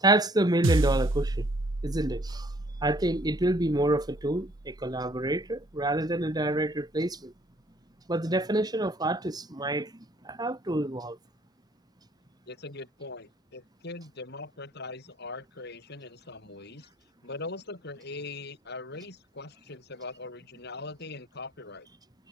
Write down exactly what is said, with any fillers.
That's the million dollar question, isn't it? I think it will be more of a tool, a collaborator, rather than a direct replacement. But the definition of artist might have to evolve. That's a good point. It could democratize art creation in some ways, but also create uh, raise questions about originality and copyright.